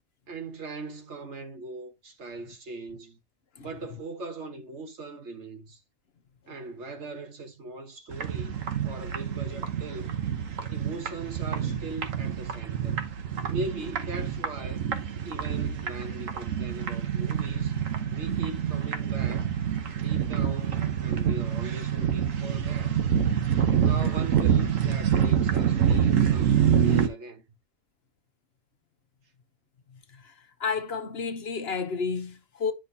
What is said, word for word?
And trends come and go, styles change, but the focus on emotion remains. And whether it's a small story or a big budget film, emotions are still at the center. Maybe that's why, even when we complain about movies, we keep coming back deep down, and we are always looking for that. Uh, one film that makes us feel something real again. I completely agree.